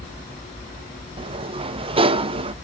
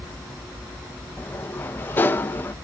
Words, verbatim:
(no speech)